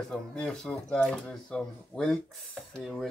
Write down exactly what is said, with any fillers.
Some beef soup, guys, with some Wilkes. See Wilkes.